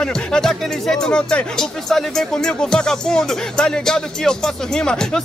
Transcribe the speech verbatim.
É daquele jeito não tem, o freestyle vem comigo, vagabundo. Tá ligado que eu faço rima, eu